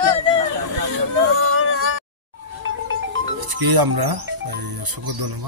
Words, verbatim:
আজকে আমরা অসংখ্য ধন্যবাদ।